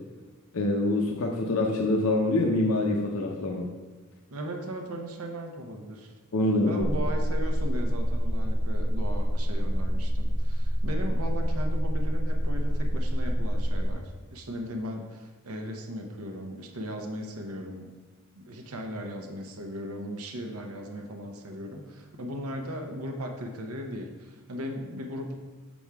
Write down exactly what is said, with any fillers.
Ee, bu sokak fotoğrafçılığı falan oluyor ya, mimari fotoğraflama. Evet evet, öyle şeyler de olabilir. Onu da Ben yapabilirim. doğayı seviyorsun diye zaten özellikle doğa şey önermiştim. Benim valla kendi hobilerim hep böyle tek başına yapılan şeyler. İşte ne bileyim ben e, resim yapıyorum, işte yazmayı seviyorum, hikayeler yazmayı seviyorum, şiirler yazmayı falan seviyorum. Ve bunlar da grup aktiviteleri değil. Benim bir grup